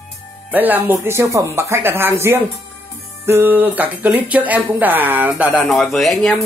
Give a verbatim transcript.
Đây là một cái siêu phẩm mà khách đặt hàng riêng. Từ các cái clip trước em cũng đã đã, đã nói với anh em